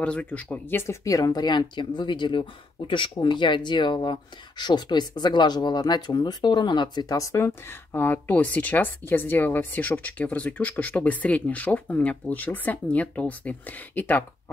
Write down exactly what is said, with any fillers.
разутюжку. Если в первом варианте вы видели утюжком, я делала шов, то есть заглаживала на темную сторону, на цветастую, то сейчас я сделала все шовчики в разутюжку, чтобы средний шов у меня получился не толстый. Итак,